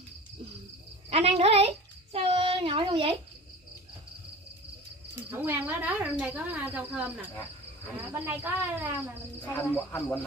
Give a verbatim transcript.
Anh ăn nữa đi. Sao ngồi không vậy? Không ăn đó đó, bên đây có rau thơm nè. À, bên đây có rau mà mình xay. Anh anh